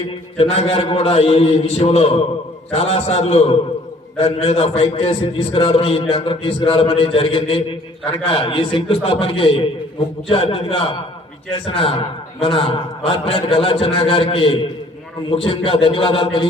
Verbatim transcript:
చిన్న గారు కూడా ఈ విషయంలో చాలా సార్లు దాని మీద ఫైట్ చేసి తీసుకురావడం ఈ టెండర్ తీసుకురావడం అనేది జరిగింది. కనుక ఈ శంకుస్థాపనకి ముఖ్య అతిథిగా విచ్చేసిన మన కార్పొరేట్ గల్లా చిన్న గారికి ముఖ్యంగా ధన్యవాదాలు తెలియ